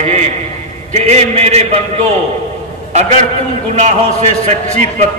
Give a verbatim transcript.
कि ए मेरे बंदो, अगर तुम गुनाहों से सच्ची